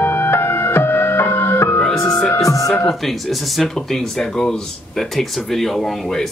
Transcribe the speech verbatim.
Bro, it's, a, it's the simple things. It's the simple things that goes, that takes a video a long ways.